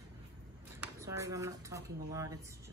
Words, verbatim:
Sorry, I'm not talking a lot. It's just